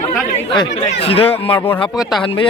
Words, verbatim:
สีเธอมาบอลทับก็ตาหันไป